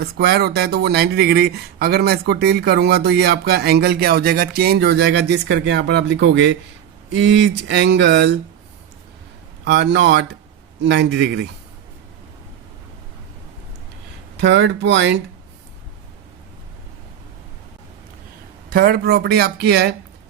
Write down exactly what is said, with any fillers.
Square होता है तो वो नाइन्टी डिग्री, अगर मैं इसको टिल्ट करूंगा तो ये आपका एंगल क्या हो जाएगा, चेंज हो जाएगा, जिस करके यहाँ पर आप लिखोगे each angle are not ninety degree. Third point, third property आपकी है